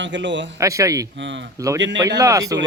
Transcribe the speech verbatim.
Kilo ਆ। ਅੱਛਾ ਜੀ ਹਾਂ ਲਓ ਜੀ ਪਹਿਲਾ ਸੂਆ